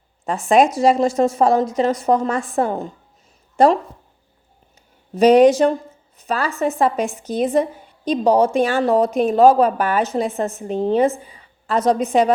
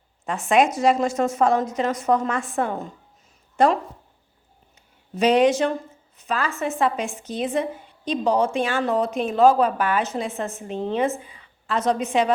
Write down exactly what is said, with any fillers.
Tá certo? Já que nós estamos falando de transformação. Então, vejam, façam essa pesquisa e botem, anotem logo abaixo nessas linhas as observações